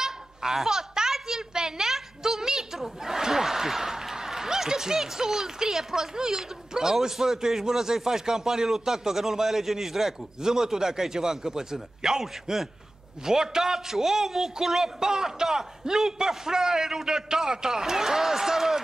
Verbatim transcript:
A. Votați-l pe Nea Dumitru. Nu știu, fixul scrie prost, nu, eu prost. Auzi, fă, tu ești bună să-i faci campanie lui Tacto, că nu-l mai alege nici dracu. Zi-mă tu dacă ai ceva în căpățână. Ia-uzi, votați omul cu lopata, nu pe fraierul de tata. Asta, mă,